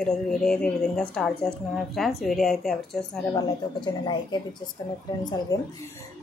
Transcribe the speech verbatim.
ఈరోజు వీడియో అయితే ఈ విధంగా స్టార్ట్ చేస్తున్నాను ఫ్రెండ్స్. వీడియో అయితే ఎవరు చూస్తున్నారో వాళ్ళైతే ఒక చిన్న లైక్ అయితే ఇచ్చేసుకోండి ఫ్రెండ్స్. అలాగే